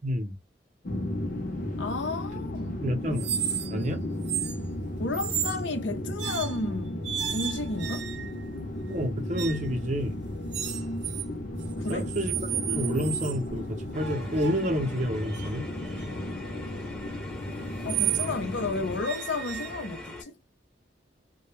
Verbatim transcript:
음. 아. 약간 아니야? 월남쌈이 베트남 음식인가? 어, 베트남 음식이지. 그래? 쌀수육 같은 월남쌈 거기 같이 팔잖아. 어, 어느 나라 음식이야 월남쌈이? 아, 베트남인가? 나 왜 월남쌈을 생각 못했지?